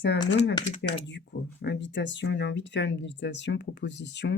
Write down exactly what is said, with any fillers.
C'est un homme un peu perdu, quoi. Invitation, il a envie de faire une invitation, proposition.